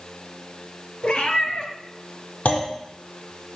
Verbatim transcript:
(no speech)